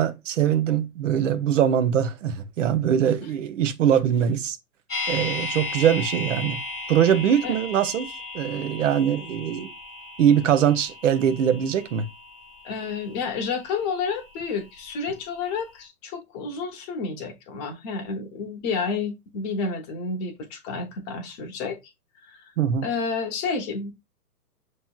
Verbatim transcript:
Sevindim böyle bu zamanda yani böyle iş bulabilmeniz. Eee, çok güzel bir şey yani. Proje büyük mü? Nasıl? Eee, yani iyi bir kazanç elde edilebilecek mi? Eee, ya, rakam olarak büyük, süreç olarak çok uzun sürmeyecek ama yani bir ay, bilemedin bir buçuk ay kadar sürecek. Hı hı. Eee, şey